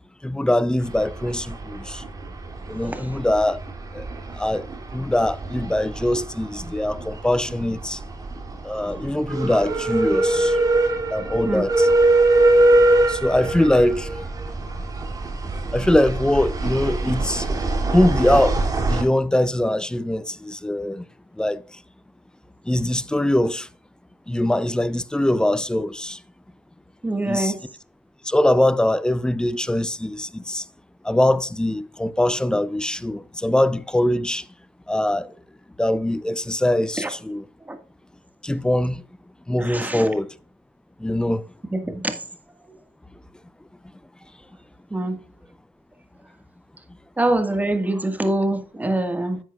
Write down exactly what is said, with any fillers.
people that live by principles, you know, people that are people that live by justice, they are compassionate, uh, even people that are curious and all Mm. that. So I feel like I feel like what you know, it's who we are beyond titles and achievements is uh, like is the story of human. It's like the story of ourselves. It's, it's Yes. it's all about our everyday choices. It's about the compassion that we show. It's about the courage uh, that we exercise to keep on moving forward. You know, Yes. Mm. That was a very beautiful uh,